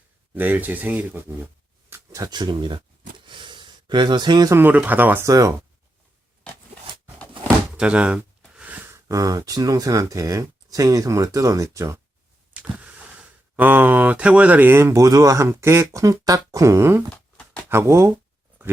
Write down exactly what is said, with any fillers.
내일 제 생일이거든요. 자축입니다. 그래서 생일 선물을 받아왔어요. 짜잔. 어, 친동생한테 생일 선물을 뜯어냈죠. 어, 태고의 달인 모두와 함께 콩딱콩 하고